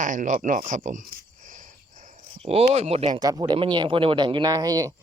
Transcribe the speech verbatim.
รอบนอกครับผมโอ้ยหมดแดงกัดผู้ใดมาแยงผู้ใดหมดแดงอยู่หน้าให้